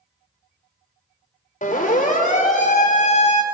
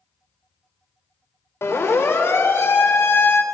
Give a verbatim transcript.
(no speech)